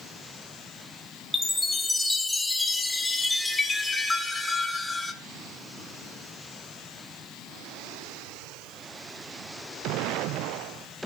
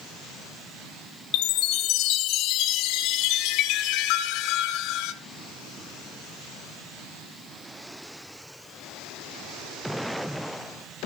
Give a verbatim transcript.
(no speech)